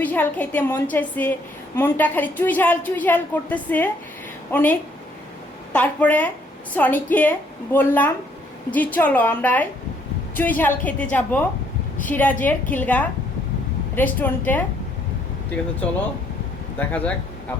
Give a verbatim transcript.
চুই ঝাল খাইতে মন চাইছে, মনটা খালি চুই ঝাল চুই ঝাল করতেছে অনেক। তারপরে সনিকে বললাম যে চলো আমরা চুই ঝাল খেতে যাব সিরাজের খিলগা রেস্টুরেন্টে। ঠিক আছে চলো দেখা যাক।